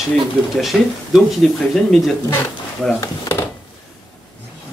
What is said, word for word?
de le cacher, donc il les prévient immédiatement. Voilà.